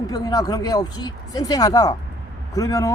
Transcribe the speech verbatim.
병이나 그런 게 없이 쌩쌩하다 그러면은